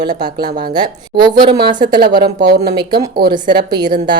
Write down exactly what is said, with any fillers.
பார்க்கலாம் வாங்க. ஒவ்வொரு மாசத்துல வரும் பௌர்ணமிக்கும் ஒரு சிறப்பு இருந்தா